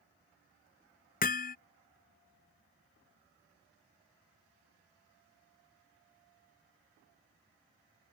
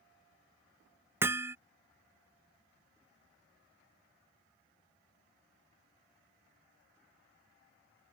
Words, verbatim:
(no speech)